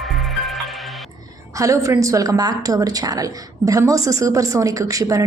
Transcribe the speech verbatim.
Hello friends, welcome back to our channel. BrahMos super sonic క్షిపణి